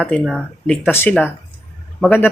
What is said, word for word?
natin na ligtas sila. Maganda